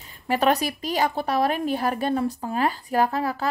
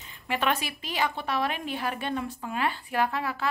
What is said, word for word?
Metro City aku tawarin di harga enam koma lima, silakan kakak